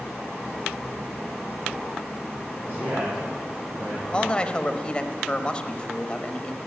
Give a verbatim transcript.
All that I shall repeat and infer must be true without any